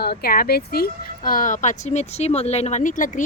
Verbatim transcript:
cabbage, పచ్చిమిర్చి మొదలైనవన్నీ ఇట్లా green